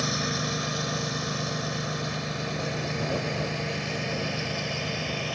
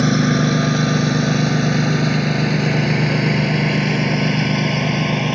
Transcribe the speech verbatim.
(no speech)